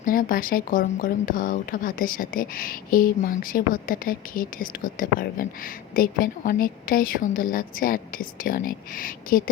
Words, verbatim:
আপনারা বাসায় গরম গরম ধোয়া ওঠা ভাতের সাথে এই মাংসের ভর্তাটা খেয়ে টেস্ট করতে পারবেন। দেখবেন অনেকটাই সুন্দর লাগছে আর টেস্টি অনেক। খেতে